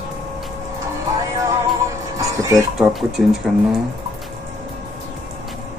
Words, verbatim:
इसका टेक्स्ट आपको चेंज करना है।